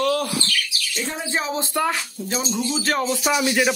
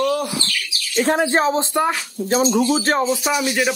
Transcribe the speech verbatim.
তো এখানে যে অবস্থা, যেমন ঘুঘুর যে অবস্থা, আমি যেটা